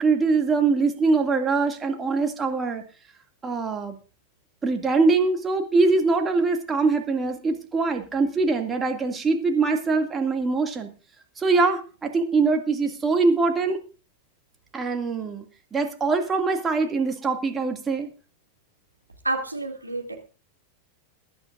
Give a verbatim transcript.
criticism, listening over rush, and honest over uh, pretending. So peace is not always calm happiness. It's quite confident that I can sit with myself and my emotion. So yeah, I think inner peace is so important, and that's all from my side in this topic, I would say. Absolutely.